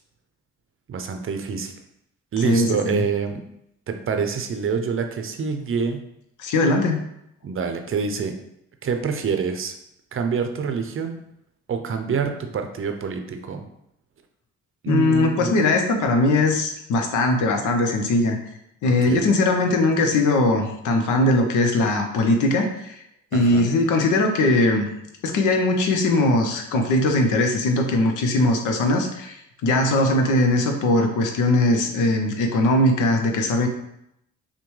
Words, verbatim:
Bastante difícil. Sí, sí, Listo. sí. eh, ¿te parece si leo yo la que sigue? Sí, adelante. Dale, ¿qué dice? ¿Qué prefieres? ¿Cambiar tu religión o cambiar tu partido político? Mm, pues Mm, mira, esta para mí es bastante, bastante sencilla. ok. Eh, yo sinceramente nunca he sido tan fan de lo que es la política y Ajá. sí, considero que es que ya hay muchísimos conflictos de intereses. Siento que muchísimas personas ya solo se meten en eso por cuestiones eh, económicas, de que saben